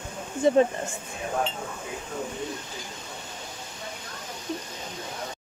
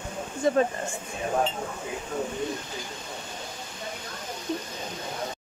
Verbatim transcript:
ज़बरदस्त।